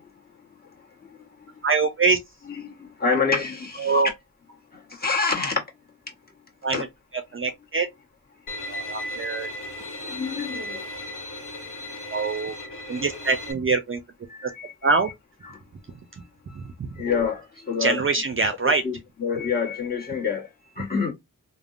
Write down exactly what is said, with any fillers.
Hi, Umesh. Hi Manish. So, finally we are connected after so in this session we are going to discuss about Yeah, so the generation gap, right? topic is, uh, yeah, generation gap.